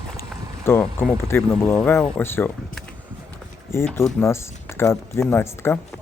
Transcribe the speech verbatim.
То кому потрібно було ВЕО, ось о. І тут у нас така дванадцятка.